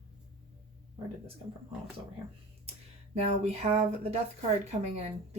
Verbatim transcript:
Where did this come from? Oh, it's over here. Now we have the death card coming in.